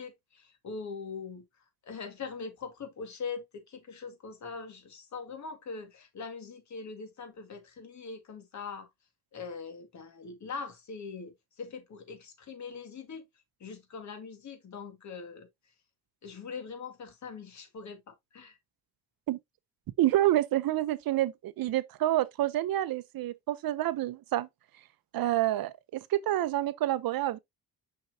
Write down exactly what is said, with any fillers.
ou heu, faire mes propres pochettes, quelque chose comme ça. Je je sens vraiment que la musique et le dessin peuvent être liés comme ça. Heu, ben, l'art, c'est c'est fait pour exprimer les idées, juste comme la musique, donc heu, je voulais vraiment faire ça, mais je pourrais pas. Non, mais c'est mais c'est une id idée trop trop géniale et c'est trop faisable ça. Heu, est-ce que tu as jamais collaboré avec